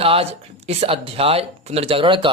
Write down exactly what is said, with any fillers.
आज इस अध्याय पुनर्जागरण का